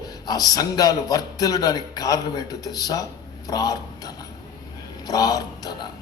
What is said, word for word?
ఆ సంఘాలు వర్ధిల్లడానికి కారణం ఏంటో తెలుసా? ప్రార్థన. ప్రార్థన